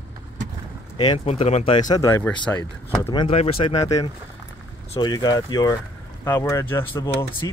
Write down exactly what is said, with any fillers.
And punta naman tayo sa driver side. So ito naman driver side natin. So you got your power adjustable seat.